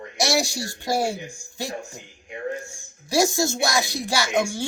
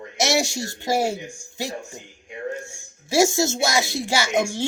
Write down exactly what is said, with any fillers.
and she's playing victim. This is why she got immunity.